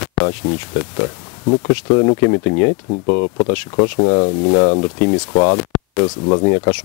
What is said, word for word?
Aq një qytet. Nuk është, nuk kemi të njëjtë, po po ta shikosh nga nga ndërtimi i skuadrës, Vllaznia ka